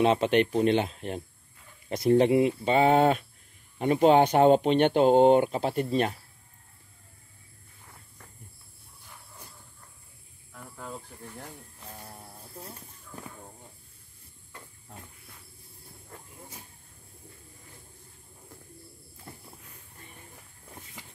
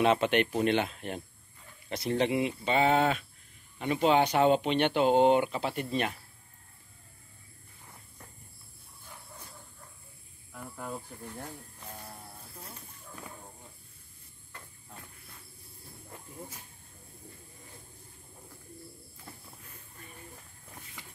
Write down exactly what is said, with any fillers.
napatay po nila. Ayan. Kasi lang ba ano po, asawa po niya to or kapatid niya. Ano tawag sa ganyan? Ah, uh, ito. Oo. Ah.